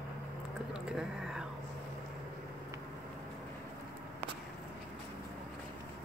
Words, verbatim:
Good girl.